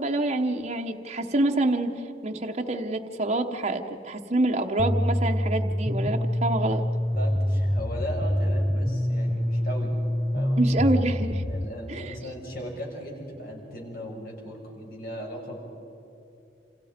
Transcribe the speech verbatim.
بقى لو يعني يعني تحسّنوا مثلًا من من شركات الاتصالات، تح تحسّنوا من الأبراج مثلًا الحاجات دي والّا أنا كنت فاهمة غلط؟ لأ هو ده آه تمام، بس يعني مش أوي فاهمة؟ مش أوي. ال ال مثلًا الشبكات والحاجات دي بتبقى أنتنة وnetwork والحاجات دي ليها علاقة